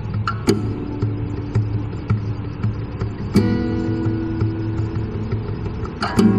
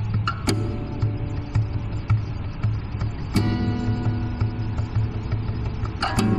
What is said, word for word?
(no speech)